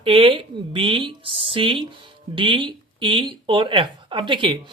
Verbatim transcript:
A B C D E और F. अब देखिए